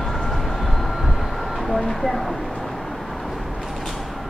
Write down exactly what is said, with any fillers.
我一下。